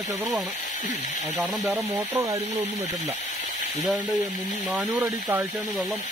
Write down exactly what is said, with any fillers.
ചെതറുവാണ്. കാരണം വേറെ മോട്ടറോ കാര്യങ്ങളോ ഒന്നും പറ്റില്ല. ഇതാണ്ട് നാനൂറടി താഴ്ചയാണ് വെള്ളം